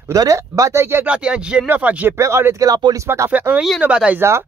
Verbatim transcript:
Vous entendez? Bataille qui éclate en G neuf à G P, alors que la police pas qu'à faire rien dans bataille ça.